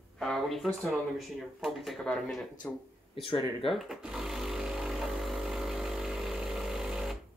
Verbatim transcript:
Uh, when you first turn on the machine, it'll probably take about a minute until it's ready to go.